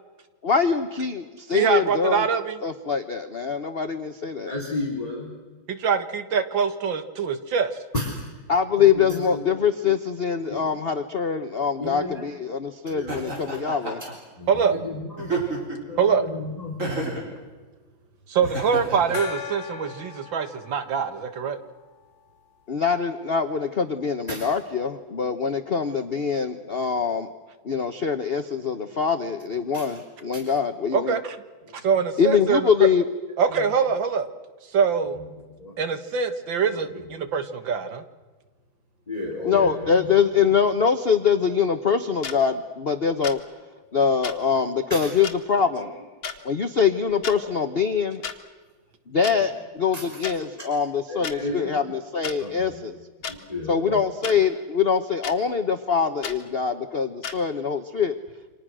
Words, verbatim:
Why you keep saying stuff like that, man? Nobody even say that. I see you, brother. He tried to keep that close to his, to his chest. I believe there's more different senses in um, how the term um, God can be understood when it comes to Yahweh. Hold up. Hold up. So to clarify, there is a sense in which Jesus Christ is not God. Is that correct? Not in, not when it comes to being a monarchia, but when it comes to being, um, you know, sharing the essence of the Father, they one, one God. What do you okay. mean? So in a sense, even you believe. Okay, hold up, hold up. So in a sense, there is a unipersonal God, huh? Yeah. No, there, there's in no, no sense there's a unipersonal God, but there's a the um because here's the problem. When you say unipersonal being, that goes against um the Son and Spirit having the same essence. So we don't say we don't say only the Father is God, because the Son and the Holy Spirit